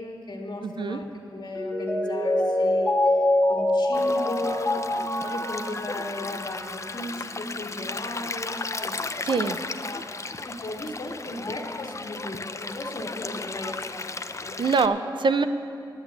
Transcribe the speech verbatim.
che mostrano Mh-mh. anche come organizzarsi con il cibo, anche quello di fare magari il couscous, il gelato, il Sì. ciabatta. Ecco, ho visto anche il breakfast burrito, non so se ne hai mai assaggiato. No, sem